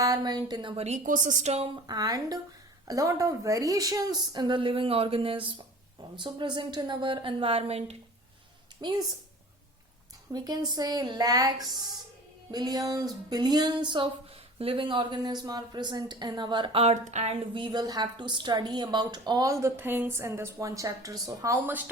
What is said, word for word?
environment, in our ecosystem, and a lot of variations in the living organism also present in our environment. Means we can say lakhs, millions, billions of living organisms are present in our earth, and we will have to study about all the things in this one chapter. So how much